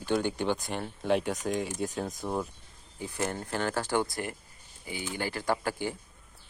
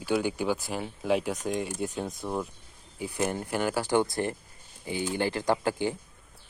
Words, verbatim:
ভিতরে দেখতে পাচ্ছেন লাইট আছে, এই যে সেন্সর, এই ফ্যান। ফ্যানের কাজটা হচ্ছে এই লাইটের তাপটাকে